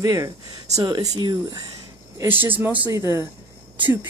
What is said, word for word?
severe. So if you, it's just mostly the two